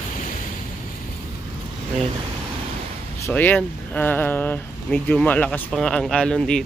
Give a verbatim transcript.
Ayan. So ayan, uh, medyo malakas pa nga ang alon dito.